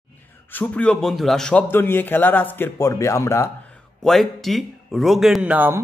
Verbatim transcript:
সুপ্রিয় বন্ধুরা, শব্দ নিয়ে খেলার আজকের পর্বে আমরা কয়েকটি রোগের নাম